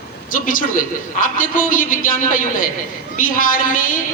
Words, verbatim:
जो पिछड़ गए। आप देखो ये विज्ञान का युग है। बिहार में